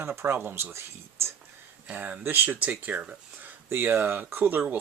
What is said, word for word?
kind of problems with heat, and this should take care of it. The uh, cooler will